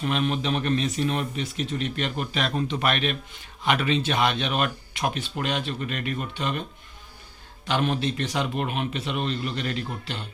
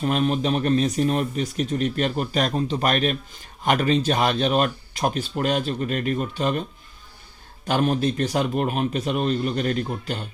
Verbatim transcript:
সময়ের মধ্যে আমাকে মেশিন ও বেশ কিছু রিপেয়ার করতে। এখন তো বাইরে আঠেরো ইঞ্চি হাজার ওয়াট ছ পিস পড়ে আছে, ওকে রেডি করতে হবে। তার মধ্যেই প্রেসার বোর্ড, হর্ন প্রেসারও এগুলোকে রেডি করতে হয়।